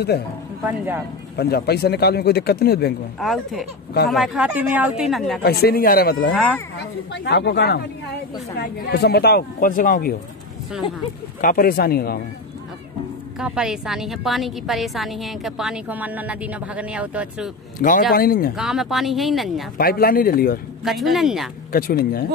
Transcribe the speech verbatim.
पंजाब पंजाब पैसा निकालने में कोई दिक्कत नहीं होती बैंक में? आते हमारे खाते में आते ना पैसे नहीं आ रहे मतलब? हाँ। आपको क्या नाम? कुसुम बताओ कौन से गांव की हो? क्या परेशानी है गांव में? क्या परेशानी है? पानी की परेशानी है कि पानी को मन नदी न भागने आओ तो गाँव में पानी नहीं है? गाँव में पानी है ही नहीं, पाइपलाइन नहीं डली और कछु नहीं कछु नहीं है।